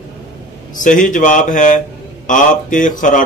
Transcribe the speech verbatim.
सही जवाब है आपके खराटे